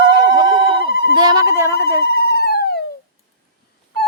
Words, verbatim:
দে আমাকে দে আমাকে দে